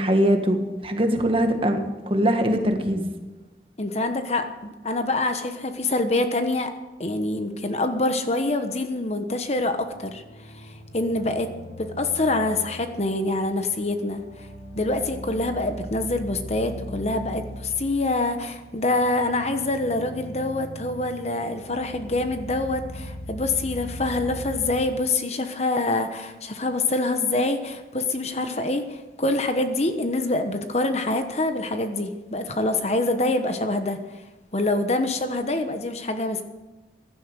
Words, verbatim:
حياته، الحاجات دي كلها هتبقى كلها قله تركيز. انت عندك حق. انا بقى شايفة في سلبية تانية يعني يمكن اكبر شوية ودي المنتشرة اكتر، ان بقت بتأثر على صحتنا يعني على نفسيتنا. دلوقتي كلها بقت بتنزل بوستات وكلها بقت بصي ده انا عايزة الراجل دوت هو الفرح الجامد دوت، بصي لفها اللفة ازاي، بصي شافها شافها بصلها ازاي، بصي مش عارفة ايه. كل الحاجات دي الناس بقت بتقارن حياتها بالحاجات دي، بقت خلاص عايزة ده يبقى شبه ده، ولو ده مش شبه ده يبقى دي مش حاجة